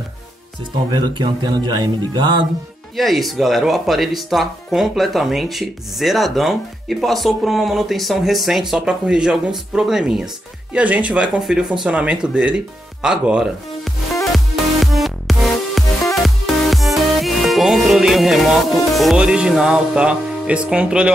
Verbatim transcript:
Vocês estão vendo aqui a antena de A M ligado. E é isso, galera, o aparelho está completamente zeradão e passou por uma manutenção recente só para corrigir alguns probleminhas. E a gente vai conferir o funcionamento dele agora. Controlinho remoto original, tá? Esse controle